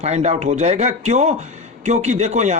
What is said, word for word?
Find out हो जाएगा। क्यों? क्योंकि देखो यहाँ